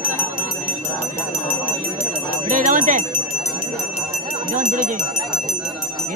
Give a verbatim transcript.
Udah, jangan teh. Jangan berdiri.